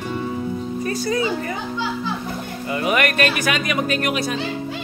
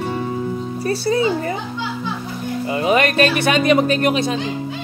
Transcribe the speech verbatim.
Si Slim, yeah? Okay, thank you, Sandy. Mag-thank you kay Sandy.